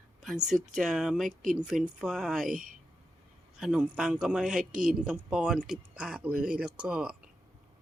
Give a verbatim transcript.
พันศึกจะไม่กินเฟรนช์ฟรายขนมปังก็ไม่ให้กินต้องป้อนติดปากเลยแล้วก็